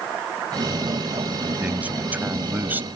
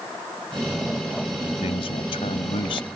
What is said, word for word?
Helping things will turn loose